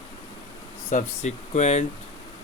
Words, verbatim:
subsequent